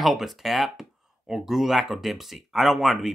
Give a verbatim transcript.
I hope it's Cap or Gulak or Dempsey. I don't want it to be